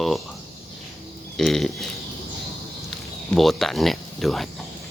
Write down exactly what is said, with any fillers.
โบตันเนี่ยดูฮะ